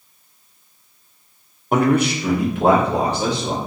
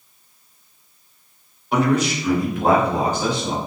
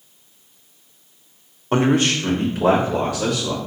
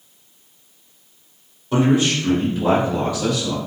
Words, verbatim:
Hundreds of tiny black blocks I saw.